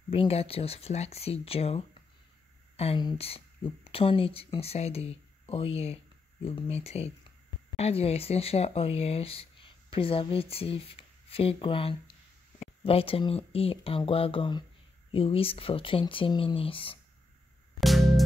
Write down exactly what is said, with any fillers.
bring out your flaxseed gel and you turn it inside the oil you've melted. Add your essential oils, preservative, fragrance, vitamin E and guar gum. You whisk for twenty minutes.